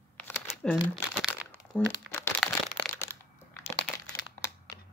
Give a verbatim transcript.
een